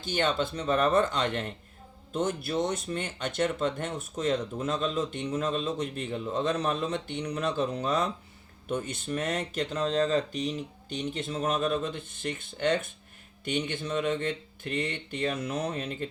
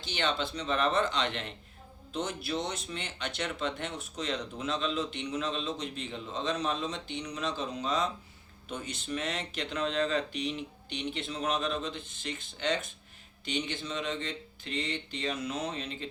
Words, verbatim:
कि आपस में बराबर आ जाएं। तो जो इसमें अचर पद हैं उसको या तो गुना कर लो, तीन गुना कर लो, कुछ भी कर लो। अगर मान लो मैं तीन गुना करूँगा तो इसमें कितना हो जाएगा, तीन तीन की इसमें गुणा करोगे तो सिक्स एक्स, तीन की इसमें करोगे थ्री तिया नौ, यानी कि